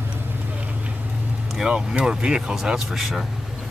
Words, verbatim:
You know, newer vehicles, that's for sure.